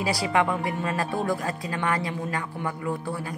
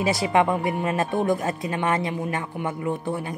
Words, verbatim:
Hindi na si Papang Bin muna natulog at tinamaan niya muna ako magluto ng